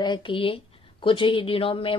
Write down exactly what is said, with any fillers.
कि ये कुछ ही दिनों में